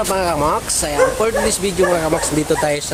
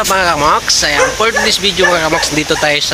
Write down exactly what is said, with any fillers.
Mga kamoks, ayan, for this video mga kamoks, dito tayo sa